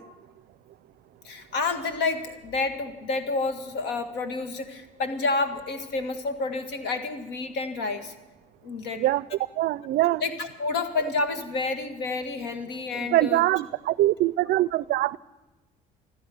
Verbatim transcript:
And then like that that was uh, produced. Punjab is famous for producing, I think, wheat and rice. Yeah, That yeah, yeah. like the food of Punjab is very very healthy and uh, Punjab, I think people from Punjab